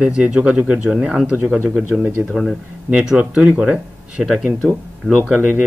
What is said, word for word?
যে যোগাযোগের জন্য আন্তঃযোগাযোগের জন্য যে ধরনের নেটওয়ার্ক তৈরি করে সেটা কিন্তু লোকাল এরিয়া